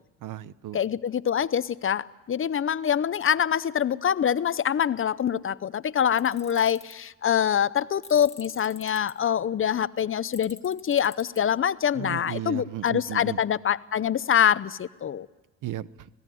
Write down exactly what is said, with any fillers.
Ah, itu. Kayak gitu-gitu aja sih, Kak. Jadi memang yang penting anak masih terbuka berarti masih aman kalau aku menurut aku. Tapi kalau anak mulai, eee, tertutup misalnya, eee, udah H P-nya sudah dikunci atau segala macam, Oh, nah itu iya, bu mhm harus ada mhm. tanda pa tanya besar di situ. Iya.